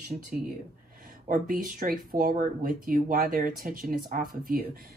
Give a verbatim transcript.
to you, or be straightforward with you while their attention is off of you.